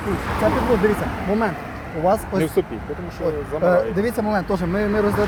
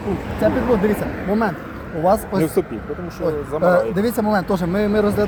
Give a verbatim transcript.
Це підвод, дивіться, момент. У вас ось... Не вступіть, тому що замирають. Дивіться момент, теж ми, ми розглядаємо.